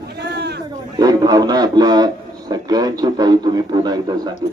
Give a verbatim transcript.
एक भावना आपल्या सगळ्यांची ताई तुम्ही पुन्हा एकदा सांगितली.